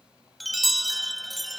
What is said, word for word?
(no speech)